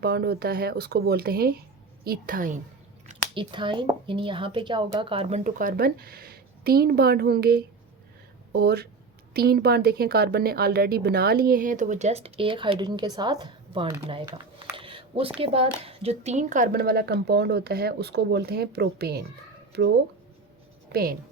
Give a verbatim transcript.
Compound होता है उसको बोलते हैं इथाइन। इथाइन यानी यहाँ पे क्या होगा, कार्बन टू कार्बन तीन बॉन्ड होंगे और तीन बॉन्ड देखें कार्बन ने ऑलरेडी बना लिए हैं तो वो जस्ट एक हाइड्रोजन के साथ बॉन्ड बनाएगा। उसके बाद जो तीन कार्बन वाला कंपाउंड होता है उसको बोलते हैं प्रोपेन। प्रोपेन